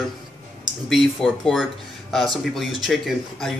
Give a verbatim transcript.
beef or pork. Uh, some people use chicken. I use